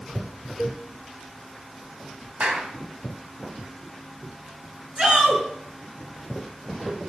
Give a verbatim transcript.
(no speech)